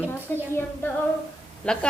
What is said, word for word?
Masakit yan daw. Laka.